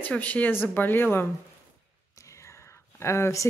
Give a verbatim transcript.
Вообще я заболела э, всякими